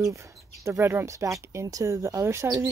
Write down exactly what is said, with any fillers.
move the red rumps back into the other side of the